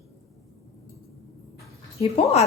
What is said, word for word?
இப்போ